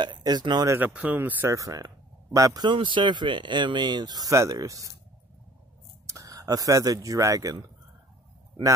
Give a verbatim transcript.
is known as a plume serpent. By plume serpent, it means feathers. A feathered dragon.